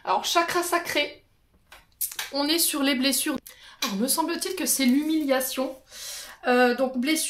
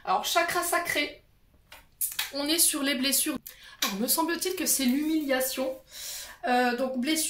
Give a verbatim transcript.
Alors, chakra sacré, on est sur les blessures. Alors, me semble-t-il que c'est l'humiliation. Euh, donc, blessure.